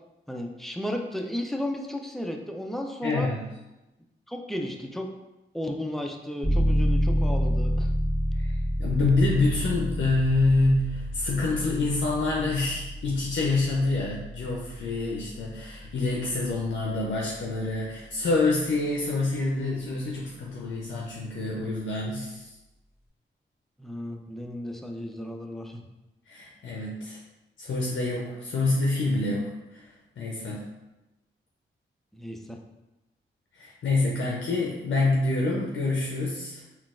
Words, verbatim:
Hani şımarıktı. İlk sezon bizi çok sinir etti. Ondan sonra Evet. çok gelişti. Çok olgunlaştı. Çok üzüldü. Çok ağladı. Ya b- bir bütün eee, sıkıntılı insanlarla iç içe yaşadı ya. Joffrey işte ileriki sezonlarda başkaları. Cersei, Cersei de Cersei çok sıkıntılı bir insan çünkü o yüzden. Ha, Dany'nin de sadece ejderhaları var. Evet. Cersei'de yok. Cersei'de fil bile yok. Neyse. Neyse. Neyse kanki ben gidiyorum. Görüşürüz.